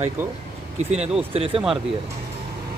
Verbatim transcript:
भाई को किसी ने तो उस तरह से मार दिया है।